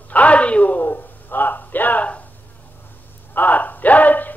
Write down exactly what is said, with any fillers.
талию опять, опять